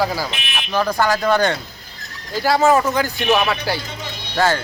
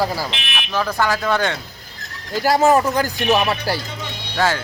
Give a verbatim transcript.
আপনি অটো চালাতে পারেন? এটা আমার অটো গাড়ি ছিল, আমারটাই। তাই?